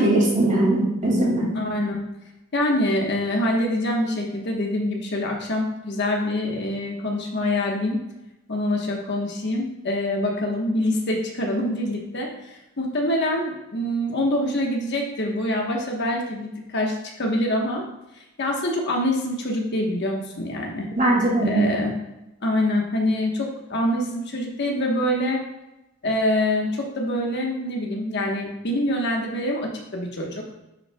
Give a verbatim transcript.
Bilirsin üzülme. Aynen. Yani, eee, halledeceğim bir şekilde. Dediğim gibi şöyle akşam güzel bir, eee, konuşma ayarlayayım. Onunla şöyle konuşayım. Eee, bakalım bir liste çıkaralım birlikte. Muhtemelen, ımm, onun da hoşuna gidecektir bu. Ya, başta belki bir tık karşı çıkabilir ama ya, aslında çok anlayışsız bir çocuk değil, biliyor musun yani? Bence de öyle. Eee Aynen. Hani, çok anlayışsız bir çocuk değil ve böyle, eee, çok da böyle, ne bileyim, yani benim yönlendirmelerime açık da bir çocuk.